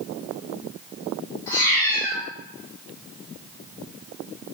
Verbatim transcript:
(no speech)